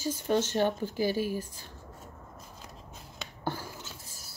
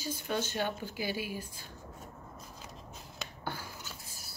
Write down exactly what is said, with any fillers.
Just fills you up with goodies.